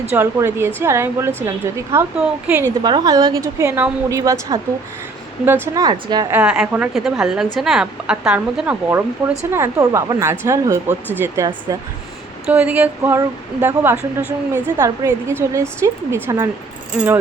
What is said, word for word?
জল করে দিয়েছি। আর আমি বলেছিলাম যদি খাও তো খেয়ে নিতে পারো, হালকা কিছু খেয়ে নাও, মুড়ি বা ছাতু। বলছে না আজকে এখন আর খেতে ভালো লাগছে না, আর তার মধ্যে না গরম পড়েছে না, তো ওর বাবা নাজেহাল হয়ে পড়ছে যেতে আসতে। তো এদিকে ঘর দেখো বাসন টাসন মেজে তারপরে এদিকে চলে এসেছি বিছানা